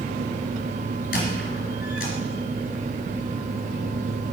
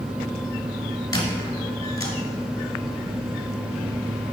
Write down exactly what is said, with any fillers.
(no speech)